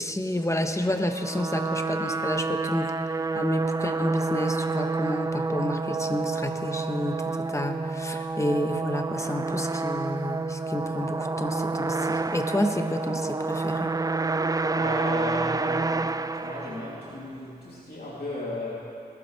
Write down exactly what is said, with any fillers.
Si, voilà, si je vois que la fiction ne s'accroche pas, dans ce cas-là, je retourne à mes bouquins en business, tu vois, comment, par rapport au marketing, stratégie, ta, ta, ta. Et voilà, quoi, c'est un peu ce qui, ce qui me prend beaucoup de temps ces temps-ci. Et toi, c'est quoi ton style préféré?